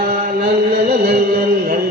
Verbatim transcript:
la la la la.